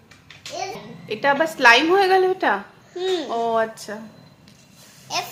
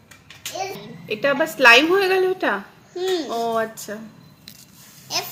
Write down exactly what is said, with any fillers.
এটা আবার স্লাইম হয়ে গেল এটা। ও আচ্ছা।